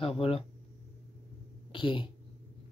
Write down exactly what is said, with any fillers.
Cavolo. Ok.